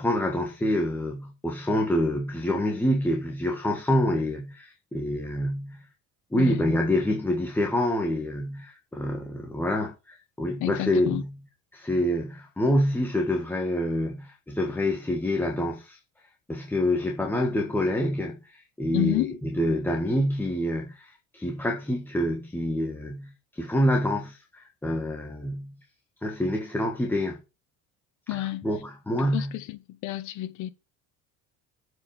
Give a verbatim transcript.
Apprendre à danser, heu, au son de plusieurs musiques et plusieurs chansons et et heu, oui, bah, il y a des rythmes différents et heu heu, voilà. Oui, bah, c'est Exactement. c'est, heu, moi aussi je devrais, heu, je devrais essayer la danse parce que j'ai pas mal de collègues Mmh mh. et et de d'amis qui, heu, qui pratiquent, heu, qui, heu, qui font de la danse. Heu, ah, c'est une excellente idée, hein. Ouais, Bon, je moi pense que c'est une super activité.